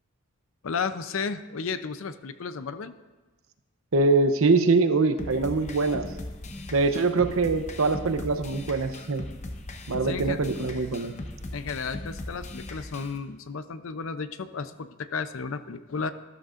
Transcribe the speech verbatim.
Hola José, oye, ¿te gustan las películas de Marvel? Eh, sí, sí, uy, hay unas muy buenas. De hecho, yo creo que todas las películas son muy buenas. Sí, Marvel en, tiene películas muy gen- buenas. en general casi todas las películas son, son bastante buenas. De hecho, hace poquito acaba de salir una película